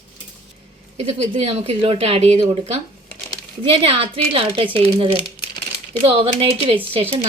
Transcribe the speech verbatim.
ഇത് ഇത് നമുക്ക് ഇതിലോട്ട് ആഡ് ചെയ്ത് കൊടുക്കാം. ഇത് ഞാൻ രാത്രിയിലാട്ടെ ചെയ്യുന്നത്. ഇത് ഓവർനൈറ്റ് വെച്ച ശേഷം